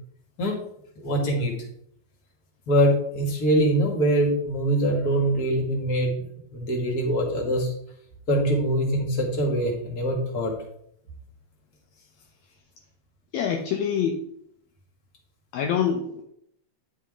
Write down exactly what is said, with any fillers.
hmm, watching it. But it's really, you know, where movies are don't really be made, they really watch others country movies in such a way I never thought. Yeah, actually, I don't